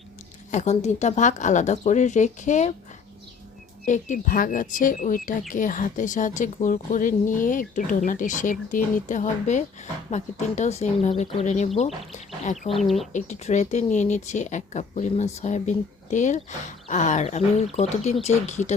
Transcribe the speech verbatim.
এখন তিনটা ভাগ আলাদা করে রেখে একটি ভাগ আছে ওইটাকে হাতের সাহায্যে গোল করে নিয়ে একটু ডোনাটের শেপ দিয়ে নিতে হবে। বাকি তিনটাও সেমভাবে করে নেব। এখন একটি ট্রেতে নিয়ে নিচ্ছি এক কাপ পরিমাণ সয়াবিন তেল। আর আমি গতদিন যে ঘিটা